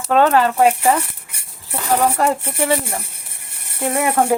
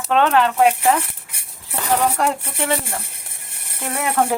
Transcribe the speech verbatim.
পাঁচফোড়ন আর কয়েকটা শুকনো লঙ্কা একটু তেলে দিলাম। তেলে এখন